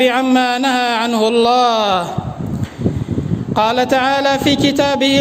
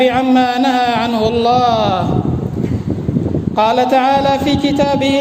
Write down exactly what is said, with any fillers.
عما نهى عنه الله. قال تعالى في كتابه